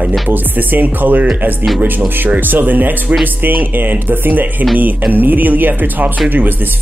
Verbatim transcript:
my nipples. It's the same color as the original shirt. So the next weirdest thing, and the thing that hit me immediately after top surgery, was this